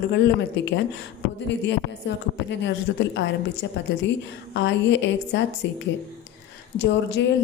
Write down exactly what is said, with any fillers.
ുകളിലും എത്തിക്കാൻ പൊതുവിദ്യാഭ്യാസ വകുപ്പിന്റെ നേതൃത്വത്തിൽ ആരംഭിച്ച പദ്ധതി ആയിയെ ഏക് സാത്ത് സീഖെ. ജോർജിയയിൽ